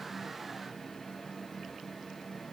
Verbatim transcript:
(no speech)